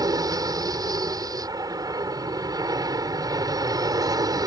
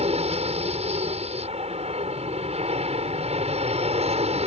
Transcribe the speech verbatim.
(no speech)